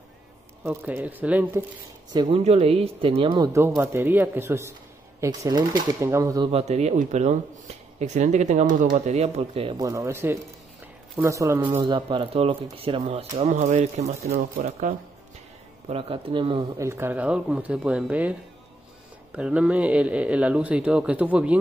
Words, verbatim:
Ok, excelente. Según yo leí, teníamos dos baterías, que eso es excelente que tengamos dos baterías. Uy, perdón. Excelente que tengamos dos baterías porque, bueno, a veces una sola no nos da para todo lo que quisiéramos hacer. Vamos a ver qué más tenemos por acá. Por acá tenemos el cargador, como ustedes pueden ver. Perdónenme el, el, la luz y todo, que esto fue bien